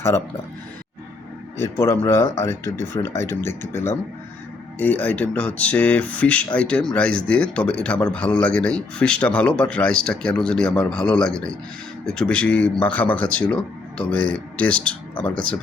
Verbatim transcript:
খারাপ না। এরপর আমরা আরেকটা ডিফারেন্ট আইটেম দেখতে পেলাম। এই আইটেমটা হচ্ছে ফিশ আইটেম রাইস দিয়ে, তবে এটা আমার ভালো লাগে নাই। ফিশটা ভালো, বাট রাইসটা কেন জানি আমার ভালো লাগে নাই, একটু বেশি মাখা মাখা ছিল, তবে টেস্ট আমার কাছে